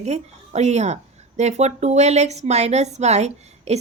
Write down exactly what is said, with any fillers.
और ये यहाँ therefore to L x minus Y